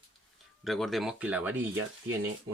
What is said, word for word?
Recordemos que la varilla tiene